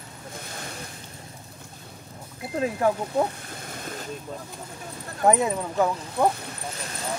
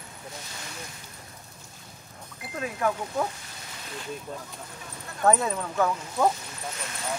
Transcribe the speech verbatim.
Ito rin ikaw, Kuko? Kaya naman ang ikaw, Kuko?